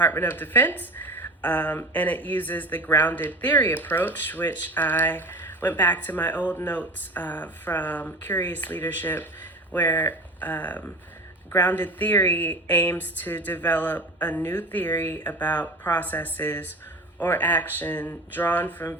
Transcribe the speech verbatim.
Department of Defense, um, and it uses the grounded theory approach, which I went back to my old notes uh, from Curious Leadership, where um, grounded theory aims to develop a new theory about processes or action drawn from